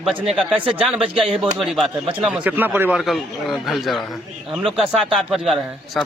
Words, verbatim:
बचने का कैसे जान बच गया, यही बहुत बड़ी बात है। बचना मुश्किल। कितना परिवार का घर जा रहा है? हम लोग का सात आठ परिवार है।